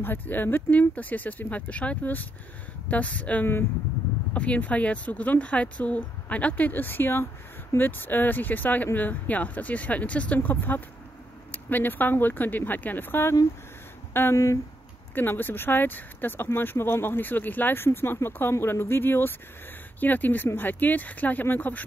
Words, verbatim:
halt äh, mitnehmen, dass ihr es jetzt eben halt Bescheid wisst, dass ähm, auf jeden Fall jetzt so Gesundheit so ein Update ist hier mit, äh, dass ich euch sage, ich eine, ja, dass ich halt eine Zyste im Kopf habe. Wenn ihr fragen wollt, könnt ihr eben halt gerne fragen. Ähm, genau, wisst ihr Bescheid, dass auch manchmal, warum auch nicht so wirklich Livestreams manchmal kommen oder nur Videos, je nachdem, wie es mir halt geht. Klar, ich habe meinen Kopf